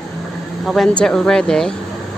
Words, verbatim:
I went there already.